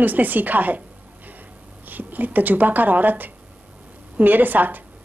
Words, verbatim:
उसने सीखा है। इतनी तजुर्बाकार औरत मेरे साथ